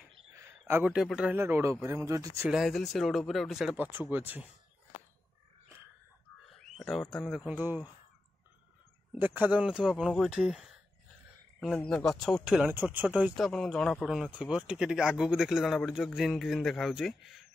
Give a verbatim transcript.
आ गोटे पटे रहा रोड उपर मुझे छिड़ा होती से रोड उपर गोटे साइड पछक अच्छी एटा बर्तमान देखु देखा जाऊन आपन को ये मैंने गछ उठिला छोट छोट हो जना पड़न टे आगू को देखले जना पड़ ग्रीन ग्रीन देखा